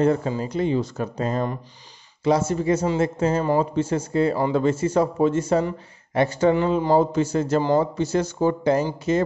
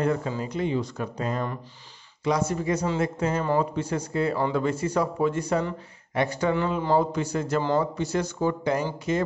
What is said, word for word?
Major करने के लिए यूज़ करते हैं हम। क्लासिफिकेशन देखते हैं माउथ पीसेस के। On the basis of position, external mouth pieces, जब माउथ पीसेस को टैंक के